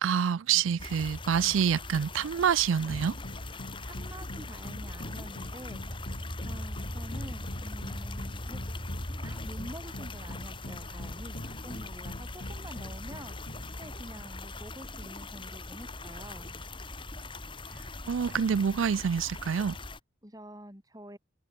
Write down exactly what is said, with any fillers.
아 혹시 그 맛이 약간 탄맛이었나요? 탄맛은 다행히 아니었는데 아 우선은 음 못 잘 못 먹을 정도는 아니었어요 다행히. 닭고기에다가 소금만 넣으면 네 그냥 뭐 먹을 수 있는 정도긴 했어요. 어 근데 뭐가 이상했을까요? 우선 저의